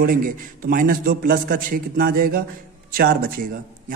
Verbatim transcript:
जोड़ेंगे तो माइनस दो प्लस का छः कितना आ जाएगा, चार बचेगा।